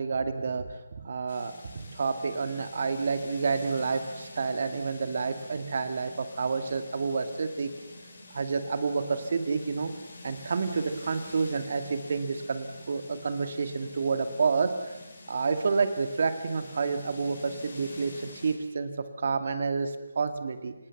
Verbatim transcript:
regarding the uh, topic on I like regarding lifestyle and even the life entire life of our Hazrat Abu Bakr Siddiq, Hazrat Abu Bakr Siddiq, you know, and coming to the conclusion as we bring this con- uh, conversation toward a pause, I feel like reflecting on Hazrat Abu Bakr Siddiq leaves a deep sense of calm and a responsibility.